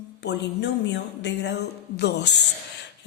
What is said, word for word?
polinomio de grado dos.